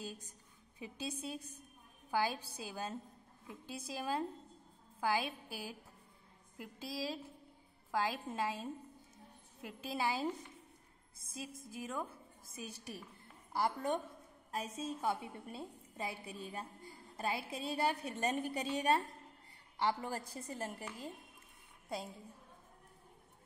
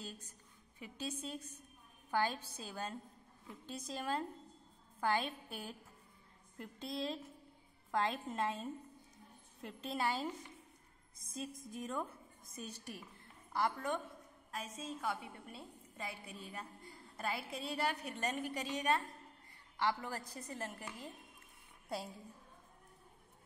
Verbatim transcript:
six, fifty-six, five seven, fifty-seven, five eight, fifty-eight, five nine, fifty-nine, six zero, sixty। आप लोग ऐसे ही copy पे अपने राइट करिएगा राइट करिएगा फिर लर्न भी करिएगा। आप लोग अच्छे से लर्न करिए। Thank you.